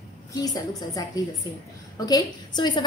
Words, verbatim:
Keys that looks exactly the same. Okay, so it's a